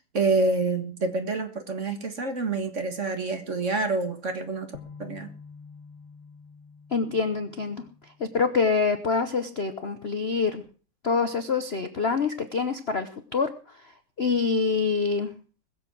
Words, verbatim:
Eh, depende de las oportunidades que salgan, me interesaría estudiar o buscar alguna otra oportunidad. Entiendo, entiendo. Espero que puedas este, cumplir todos esos eh, planes que tienes para el futuro. Y